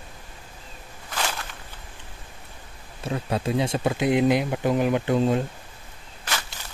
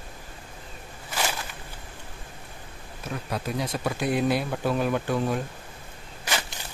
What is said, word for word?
Terus batunya seperti ini, medungul-medungul.